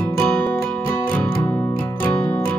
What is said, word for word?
(no speech)